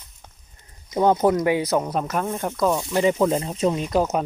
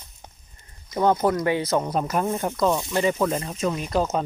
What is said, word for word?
แต่ว่าพ่นไปสองสามครั้งนะครับก็ไม่ได้พ่นแล้วนะครับช่วงนี้ก็ความ